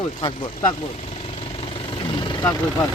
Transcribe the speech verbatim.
থাকবো থাকবো থাকবো